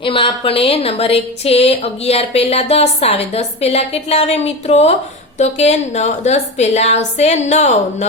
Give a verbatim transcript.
એમાં આપણે નંબર એક છે અગિયાર પહેલા દસ આવે, દસ પહેલા કેટલા આવે મિત્રો? તો કે દસ પહેલા આવશે નવ,